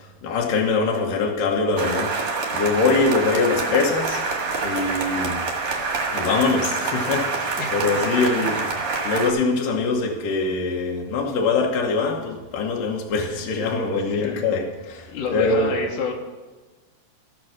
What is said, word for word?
No, es que a mí me da una flojera el cardio, la verdad. Yo voy y me voy a las pesas y, y vámonos. Pero sí, luego sí muchos amigos de que, no, pues le voy a dar cardio, ¿ah? Pues ahí nos vemos, pues yo ya me voy de acá. Lo Pero, de eso,